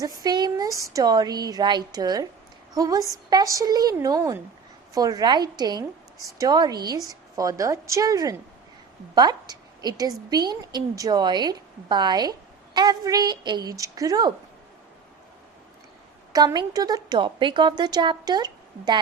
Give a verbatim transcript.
a famous story writer who was specially known for writing stories for the children, but it is being enjoyed by every age group. Coming to the topic of the chapter, that